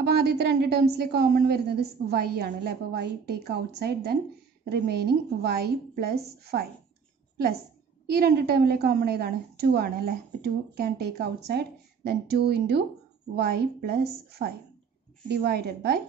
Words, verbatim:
അപ്പോൾ ആദ്യത്തെ രണ്ട് ടേംസിൽ കോമൺ വരുന്നത് വൈ ആണ് അല്ലേ. അപ്പോൾ Y take out side, then remaining Y plus five plus ഈ രണ്ട് ടേമിലെ കോമൺ ഏതാണ്? ടു ആണ് അല്ലേ. അപ്പോൾ to can take out side, then two into Y plus five divided by